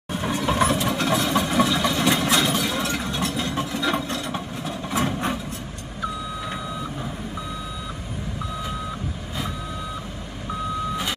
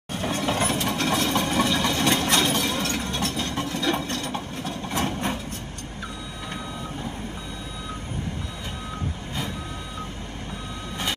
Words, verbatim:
(no speech)